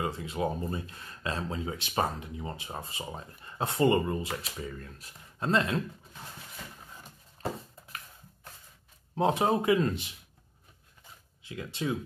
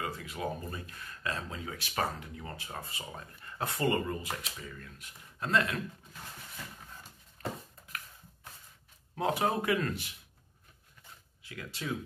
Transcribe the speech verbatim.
I don't think it's a lot of money um, when you expand and you want to have sort of like a fuller rules experience. And then, more tokens. So you get two